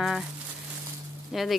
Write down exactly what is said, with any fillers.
Uh, yeah, they